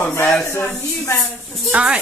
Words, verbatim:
Madison. You, Madison. All right.